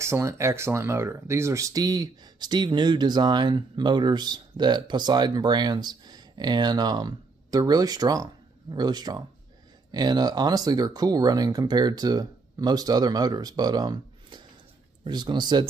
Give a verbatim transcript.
excellent, excellent motor. These are Steve, Steve New design motors that Poseidon brands, and um, they're really strong, really strong. And uh, honestly, they're cool running compared to most other motors, but um, we're just going to set